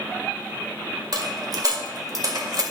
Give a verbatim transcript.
(no speech)